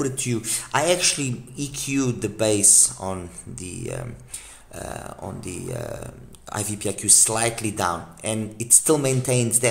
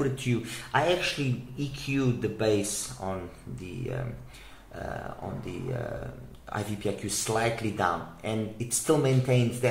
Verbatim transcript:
to, I actually E Q'd the bass on the um, uh, on the uh, I V P I Q slightly down, and it still maintains that